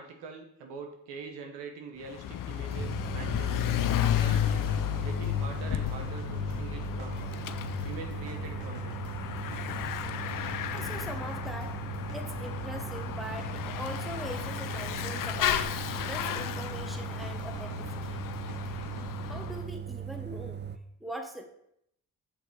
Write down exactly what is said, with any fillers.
Article about A I generating realistic images and accurately, getting harder and harder to distinguish from human created content. I saw some of that. It's impressive, but also raises a concerns about misinformation and authenticity. How do we even know what's